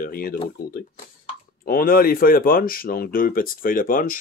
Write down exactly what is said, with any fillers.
rien de l'autre côté. On a les feuilles de punch, donc deux petites feuilles de punch.